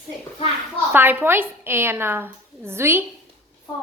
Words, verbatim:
Six. Five. Four. Five points. And uh, Zui?